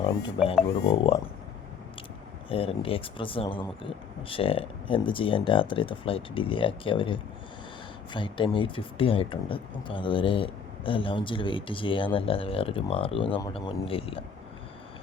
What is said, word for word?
എന്നിട്ട് ബാംഗ്ലൂർ പോവുകയാണ്. Air India express ആണ് നമുക്ക്. പക്ഷേ എന്ത് ചെയ്യാൻ, രാത്രിയത്തെ ഫ്ലൈറ്റ് ഡിലേ ആക്കി അവർ ഫ്ലൈറ്റ് ടൈം എയ്റ്റ് ഫിഫ്റ്റി ആയിട്ടുണ്ട്. അപ്പോൾ അതുവരെ ലൗഞ്ചിൽ വെയിറ്റ് ചെയ്യാമെന്നല്ലാതെ വേറൊരു മാർഗ്ഗവും നമ്മുടെ മുന്നിലില്ല.